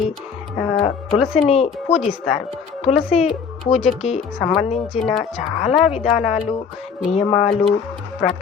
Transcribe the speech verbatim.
తులసిని పూజిస్తారు. తులసి పూజకి సంబంధించిన చాలా విధానాలు, నియమాలు,